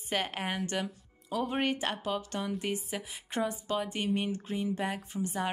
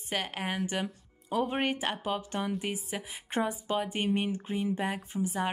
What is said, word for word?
and um, over it I popped on this crossbody mint green bag from Zara.